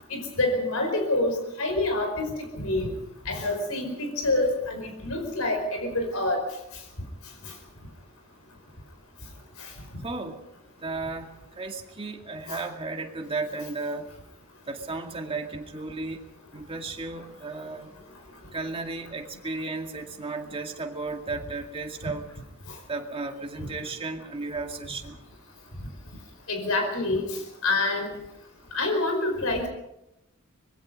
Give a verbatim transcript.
It's that multi-course, highly artistic meal. I have seen pictures and it looks like edible art. Oh, the Kaiski, I have headed to that, and uh, that sounds and like a truly impressive uh, culinary experience. It's not just about that uh, taste out the uh, presentation and you have session. Exactly. And I want to try